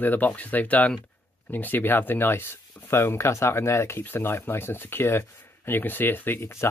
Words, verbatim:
the other boxes they've done. And you can see we have the nice foam cutout in there that keeps the knife nice and secure. And you can see it's the exact